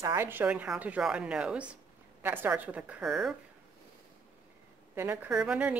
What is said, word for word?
side showing how to draw a nose. That starts with a curve, then a curve underneath,